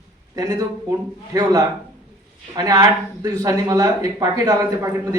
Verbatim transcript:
त्याने तो फोन ठेवला आणि आठ दिवसांनी मला एक पाकिट आला, त्या पाकिटमध्ये